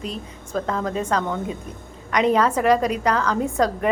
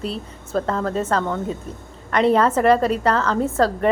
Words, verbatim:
ती स्वतःमध्ये सामावून घेतली. आणि या सगळ्याकरिता आम्ही सगळ्या